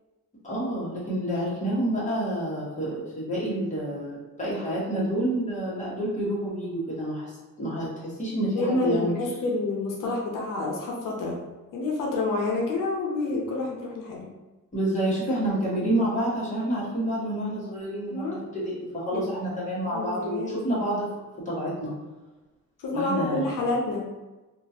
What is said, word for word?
آه، لكن اللي عرفناهم بقى في في باقي ال باقي حياتنا دول لأ، دول بيروحوا وبييجوا كده ما حس ما هتحسّيش إن في حد دايمًا يعني باحس إن المصطلح بتاع أصحاب فترة، يعني هي فترة معيّنة كده وبي كل واحد بيروح لحاله. بالض شوفي إحنا مكمّلين مع بعض عشان إحنا عارفين بعض من وإحنا صغيرين من آه، وإحنا في ابتدائي، فخلاص إحنا تمام مع من بعض زمان. وشُفنا بعض ف في طبيعتنا، شُفنا بعض كل فإحنا حالاتنا.